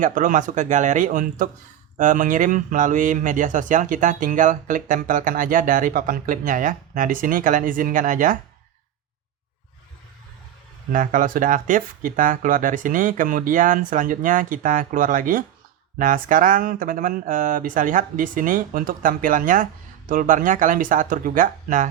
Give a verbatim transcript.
nggak perlu masuk ke galeri untuk e, mengirim melalui media sosial. Kita tinggal klik tempelkan aja dari papan klipnya ya. Nah di sini kalian izinkan aja. Nah kalau sudah aktif kita keluar dari sini, kemudian selanjutnya kita keluar lagi. Nah sekarang teman-teman e, bisa lihat di sini untuk tampilannya, toolbarnya kalian bisa atur juga. Nah